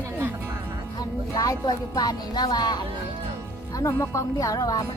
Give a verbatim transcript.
นั่นน่ะอันหลายตัวอยู่ป่านนี่แล้วว่าอันนี้เอานมมากองเดียวแล้วว่า